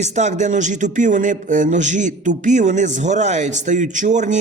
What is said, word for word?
містах, де ножі тупі, вони, ножі тупі, вони згорають, стають чорні.